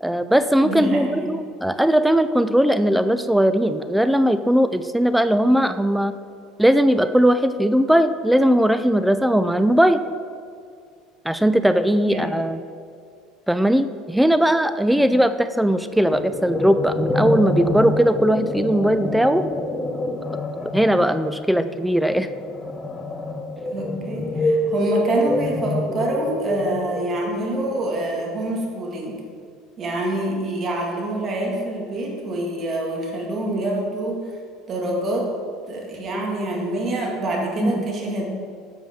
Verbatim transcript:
آآ بس ممكن هي برضه آآ قادرة تعمل control لإن الأولاد صغيّرين، غير لمّا يكونوا السِن بقى اللي هُم هُم لازم يبقى كل واحد في إيده موبايل، لازم وهو رايح المدرسة هو معاه الموبايل. عشان تتابعيه آآ فاهماني؟ هنا بقى هي دي بقى بتحصل مشكلة بقى، بيحصل drop بقى من أول ما بيكبروا كده وكل واحد في إيده الموبايل بتاعه، هنا بقى المشكلة الكبيرة يعني. أوكي. هم كانوا بيفكّروا آآ يعملوا آآ homeschooling، يعني يعلّموا العيال في البيت وي ويخلّوهم ياخدوا درجات يعني علمية بعد كده إمم. كشهادة.